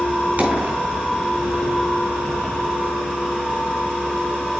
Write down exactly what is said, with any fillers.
(no speech)